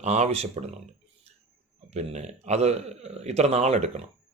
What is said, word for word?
ആവശ്യപ്പെടുന്നുണ്ട്. പിന്നെ അത് ഇത്ര നാളെടുക്കണം.